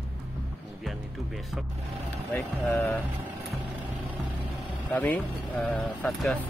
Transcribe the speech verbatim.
kemudian itu besok. Baik, uh, kami uh, Satgas